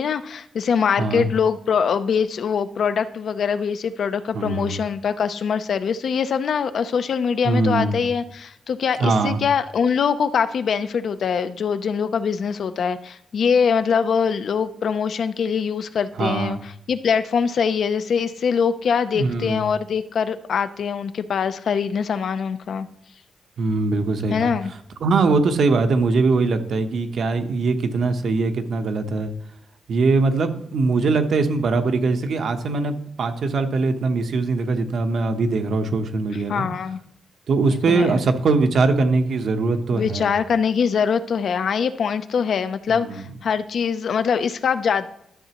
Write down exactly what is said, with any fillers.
ना, जैसे मार्केट हाँ। लोग प्रो- बेच वो प्रोडक्ट वगैरह बेचे, प्रोडक्ट का प्रमोशन हम्म। होता है, कस्टमर सर्विस, तो ये सब ना सोशल मीडिया में तो आता ही है। हम्म। तो क्या इससे क्या हाँ। उन लोगों को काफी बेनिफिट होता है, जो जिन लोगों का बिजनेस होता है, ये मतलब अ, लोग प्रमोशन के लिए यूज करते हैं। हाँ। ये प्लेटफॉर्म सही है, जैसे इससे लोग क्या देखते हैं हम्म। और देख कर आते हैं उनके पास खरीदने सामान उनका, हम्म, बिल्कुल सही है ना। बात। तो हाँ, वो तो सही बात है, मुझे भी वही लगता है कि क्या ये कितना सही है कितना गलत है। ये मतलब मुझे लगता है इसमें बराबरी का, जैसे कि आज से मैंने पाँच छः साल पहले इतना मिसयूज़ नहीं देखा जितना मैं अभी देख रहा हूँ सोशल मीडिया का। हाँ, तो उस ये तो है। पर सबको विचार करने की ज़रूरत तो है। विचार करने की जरूरत तो है, हाँ ये पॉइंट तो है, मतलब हम्म। हर चीज मतलब इसका आप जा